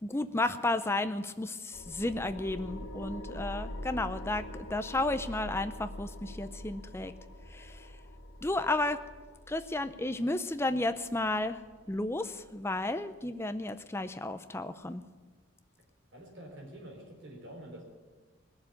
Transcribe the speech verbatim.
gut machbar sein und es muss Sinn ergeben. Und äh, genau, da, da schaue ich mal einfach, wo es mich jetzt hinträgt. Du, aber Christian, ich müsste dann jetzt mal los, weil die werden jetzt gleich auftauchen. Alles klar, kein Thema. Ich drücke dir die Daumen, dass